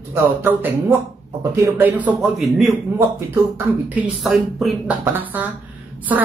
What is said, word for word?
trâu tẻ ngọc ở thi lúc đây nó xong ở vì nhiều ngọc vì thư tâm vì thi xoay prim đặt vào đa xa